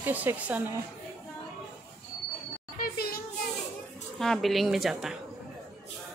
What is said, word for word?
किस सेक्शन है? हाँ बिलिंग में जाता है।